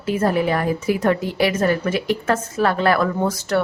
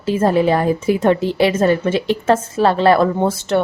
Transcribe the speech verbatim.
T झालेले आहेत, three thirty eight झालेत, म्हणजे एक तास लागला आहे ऑलमोस्ट